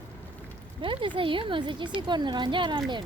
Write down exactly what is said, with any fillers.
Berarti saya masih cisi corner aja orang lihat.